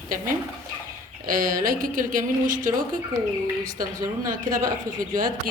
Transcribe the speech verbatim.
تمام. آه لايكك الجميل واشتراكك، واستنظرونا كده بقى في فيديوهات جديدة.